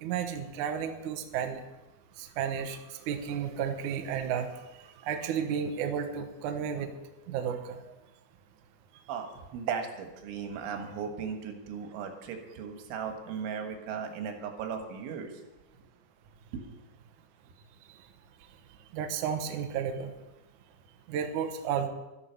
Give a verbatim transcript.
Imagine traveling to Span- Spanish speaking country and uh, actually being able to convey with the local. Oh, that's the dream. I'm hoping to do a trip to South America in a couple of years. That sounds incredible. Whereabouts are